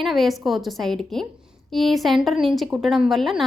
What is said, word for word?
అయినా వేసుకోవచ్చు సైడ్కి. ఈ సెంటర్ నుంచి కుట్టడం వల్ల